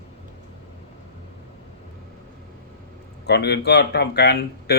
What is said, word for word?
ก่อนอื่นก็ทำการเติม